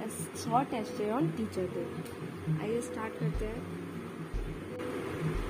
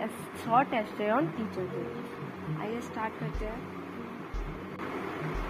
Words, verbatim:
Short essay on teacher day. आइए start करते हैं।